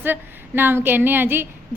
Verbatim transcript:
ਨਾਮ ਕਹਿੰਦੇ ਆ ਜੀ।